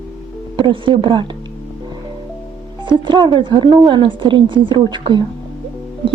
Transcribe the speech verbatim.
просив брат. Сестра розгорнула на сторінці з ручкою.